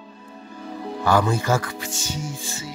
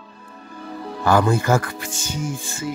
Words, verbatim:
А мы, как птицы,